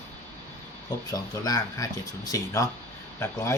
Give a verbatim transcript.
ครบสองตัวล่างห้าเจ็ดศูนย์สี่เนาะหลักร้อย